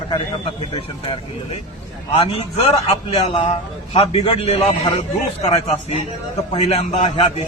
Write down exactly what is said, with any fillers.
कार्यकर्ता फेडरेशन तयार केलेलं आहे आणि जर आपल्याला हा बिघडलेला भारत दुरुस्त करायचा असेल तर पहिल्यांदा ह्या